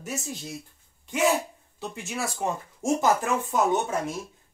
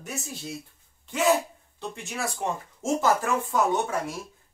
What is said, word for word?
desse jeito. Quê? Tô pedindo as contas. O patrão falou pra mim